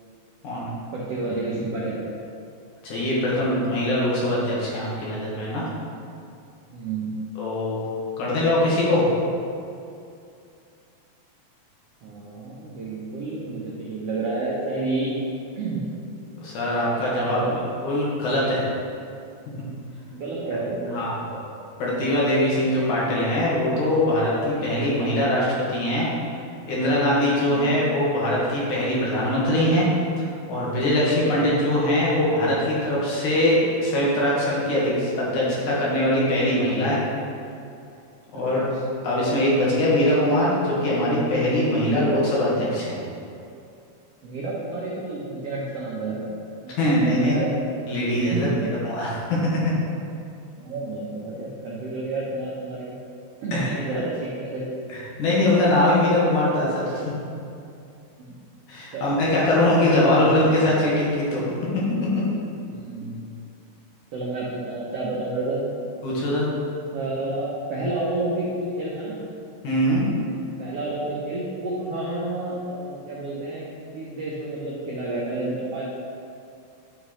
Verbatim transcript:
कौन पट्टी वाले किसी बड़े? अच्छा, ये प्रथम महिला लोकसभा अध्यक्ष यहाँ की नजर में ना। तो कर दे लो किसी को। बिल्कुल, मुझे तो यही लग रहा है सही। सर आपका जवाब बिल्कुल गलत है। गलत क्या है? हाँ, प्रतिभा देवी सिंह जो पाटिल है वो तो भारत की पहली महिला राष्ट्रपति हैं। इंदिरा गांधी जो है वो भारत की पहली प्रधानमंत्री हैं। और विजय लक्ष्मी पंडित जो हैं वो भारत की तरफ से संयुक्त राष्ट्र संघ की अध्यक्षता करने वाली पहली महिला है। और अब इसमें एक बच गया, मीरा कुमार, जो कि हमारी पहली महिला लोकसभा अध्यक्ष है। मीरा कुमार ये तो जेंट्स का नाम है। नहीं नहीं, लेडीज है सर मीरा कुमार। नहीं नहीं, उनका नाम ही मीरा कुमार था सर। अब मैं क्या करूँ, उनके घर वालों ने उनके साथ चीटिंग की तो। चलो मैं पूछता हूँ, क्या बता रहे हो? पूछो सर। पहला ओलंपिक खेल था ना, हम्म पहला ओलंपिक खेल वो कहाँ, क्या बोलते हैं, किस देश में मतलब खेला गया था, जिसमें आज